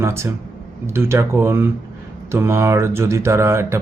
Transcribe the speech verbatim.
আছে দুইটা কোণ তোমার যদি তারা একটা